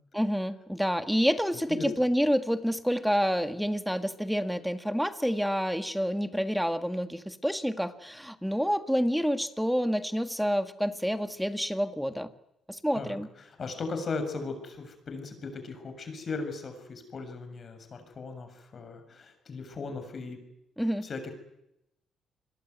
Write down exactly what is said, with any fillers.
Мгм. Да, и это он всё-таки Интересно. планирует, вот насколько, я не знаю, достоверна эта информация, я ещё не проверяла во многих источниках, но планирует, что начнётся в конце вот следующего года. Посмотрим. Так, а что касается вот, в принципе, таких общих сервисов, использования смартфонов, э, телефонов и Мгм. всяких